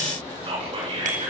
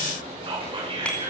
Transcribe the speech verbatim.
No, what do you think?